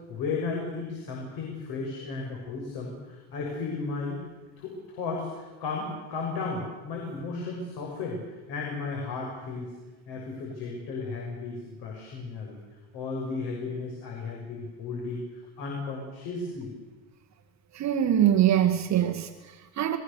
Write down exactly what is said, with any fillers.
When I eat something fresh and wholesome, I feel my th- thoughts calm, calm down, my emotions soften, and my heart feels as if a gentle hand is brushing away all the heaviness I have been holding unconsciously. Hmm, yes, yes. And